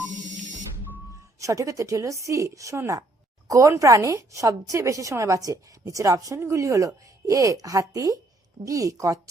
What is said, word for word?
সঠিক উত্তরটি হলো সি, সোনা। কোন প্রাণী সবচেয়ে বেশি সময় বাঁচে? নিচের অপশনগুলি হলো এ হাতি, বি কচ্ছপ,